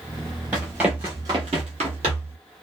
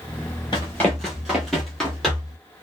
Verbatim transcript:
(no speech)